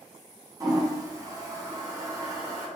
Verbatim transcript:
(no speech)